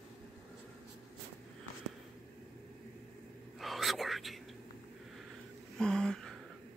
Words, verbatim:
Oh, it's working. Come on.